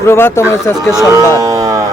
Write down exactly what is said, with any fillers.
প্রভাত, আজকে সোমবার।